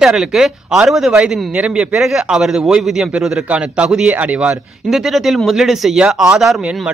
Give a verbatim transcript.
டாக்டர்களுக்கு அறுபது வயது நிரம்பிய பிறகு அவரது ஓய்வூதியம் பெறுவதற்கான தகுதியை அடைவார். இந்த திட்டத்தில் முதலீடு செய்ய ஆதார் எண்